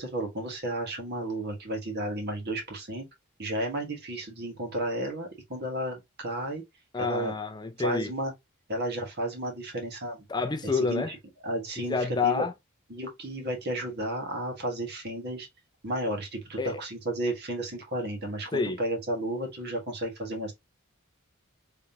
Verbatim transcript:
você falou, quando você acha uma luva que vai te dar ali mais dois por cento, já é mais difícil de encontrar ela, e quando ela cai, ela ah, faz uma, ela já faz uma diferença absurda, é, né? Significativa, e o que vai te ajudar a fazer fendas maiores. Tipo, tu é. tá conseguindo fazer fenda cento e quarenta, mas quando Sei. tu pega essa luva, tu já consegue fazer umas